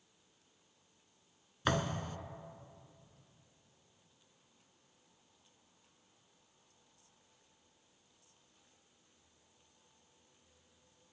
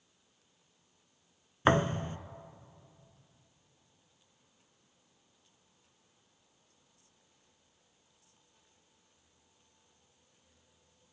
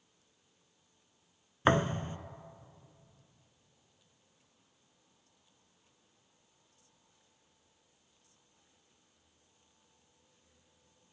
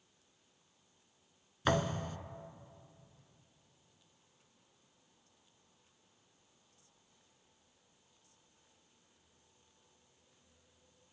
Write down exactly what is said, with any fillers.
(no speech)